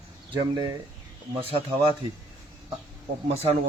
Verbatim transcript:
જેમને મસા થવાથી મસાનું